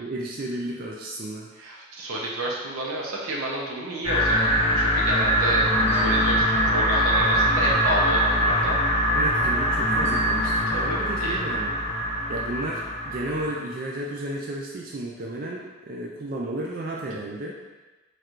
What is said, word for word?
erişilebilirlik açısından. SolidWorks kullanıyorsa firmanın durumu iyi o zaman. Çünkü genelde SolidWorks programlar arasında en pahalı olanlardan. Evet, bunu çok fazla konuştuk. Tabii değil mi? Ya bunlar genel olarak ihracat üzerine çalıştığı için muhtemelen e, kullanmaları rahat herhalde.